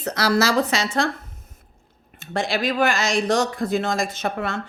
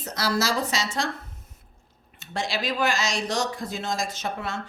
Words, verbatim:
Um, not with Santa, but everywhere I look, because you know I like to shop around,